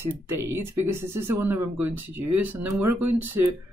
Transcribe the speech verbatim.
to date, because this is the one that I'm going to use, and then we're going to